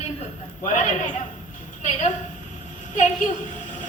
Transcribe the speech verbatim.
madam madam thank you